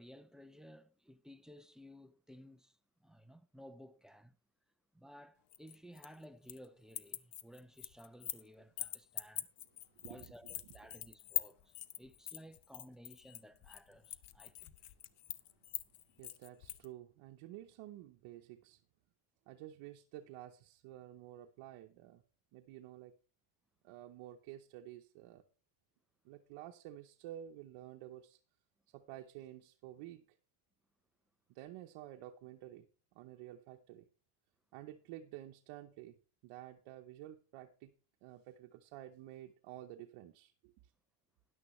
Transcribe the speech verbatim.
real pressure, it teaches you things uh, you know no book can. But if she had like zero theory, wouldn't she struggle to even understand why certain strategies works? It's like combination that matters, I think. Yes, that's true. And you need some basics. I just wish the classes were more applied. Uh, maybe, you know, like uh, more case studies. Uh, like last semester, we learned about s- supply chains for a week. Then I saw a documentary on a real factory, and it clicked instantly. That uh, visual practic- uh, practical side made all the difference.